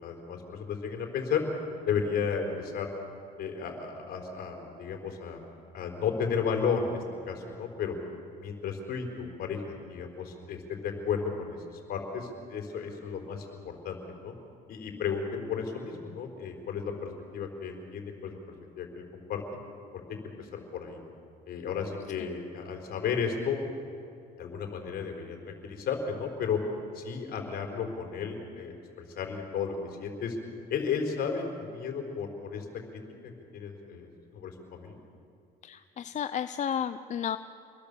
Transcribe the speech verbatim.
Las personas lleguen a pensar, debería empezar, eh, a a a a digamos, a a no tener valor en este caso, ¿no? Pero mientras tú y tu pareja, digamos, estén de acuerdo con esas partes, eso eso es lo más importante, ¿no? Y y pregunten por eso mismo, ¿no? Eh, ¿cuál es la perspectiva que él tiene? ¿Cuál es la perspectiva que él comparte? Porque hay que empezar por ahí. Eh, ahora sí Sí. que a al saber esto, de alguna manera debería tranquilizarte, ¿no? Pero sí hablarlo con él, eh, expresarle todo lo que sientes. ¿Él él sabe tu miedo por por esta crítica que tienes, eh, sobre su familia? Esa esa no.